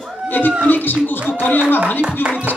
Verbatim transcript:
यदि कुनै किसिमको उसको करियरमा हानि पुग्यो भने